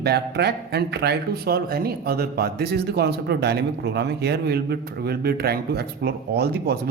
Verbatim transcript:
backtrack and try to solve any other path. This is the concept of dynamic programming. Here we will be we will be trying to explore all the possible